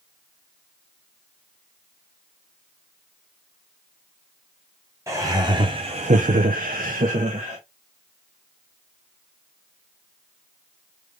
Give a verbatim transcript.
(no speech)